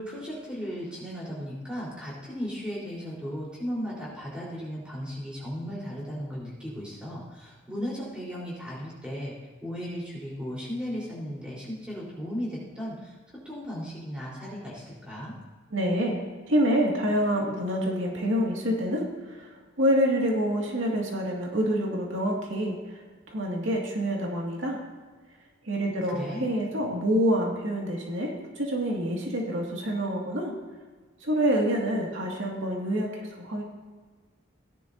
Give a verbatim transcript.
프로젝트를 진행하다 보니까 같은 이슈에 대해서도 팀원마다 받아들이는 방식이 정말 다르다는 걸 느끼고 있어. 문화적 배경이 다를 때 오해를 줄이고 신뢰를 쌓는데 실제로 도움이 됐던 소통 방식이나 사례가 있을까? 네, 팀에 다양한 문화적인 배경이 있을 때는 오해를 줄이고 신뢰를 쌓으려면 의도적으로 명확히 통하는 게 중요하다고 합니다. 예를 들어 그래? 회의에서 모호한 표현 대신에 구체적인 예시를 들어서 설명하거나 서로의 의견을 다시 한번 요약해서 확인-